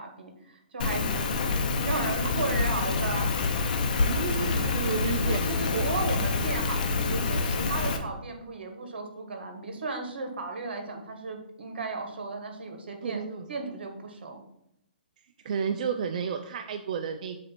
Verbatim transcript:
法币，就还挺让人困扰的。有一点，不过我们店哈，其他的小店铺也不收苏格兰币，虽然是法律来讲它是应该要收的，但是有些店店主就不收。可能就可能有泰国的那